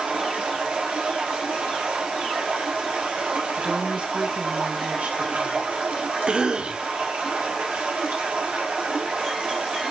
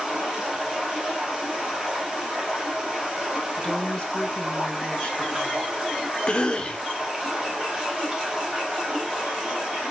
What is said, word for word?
Dawn is breaking when I reach the bar.